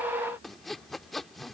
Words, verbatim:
(no speech)